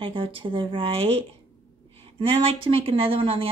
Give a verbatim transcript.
I go to the right, and then I like to make another one on the